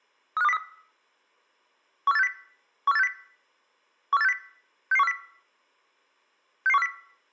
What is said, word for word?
(no speech)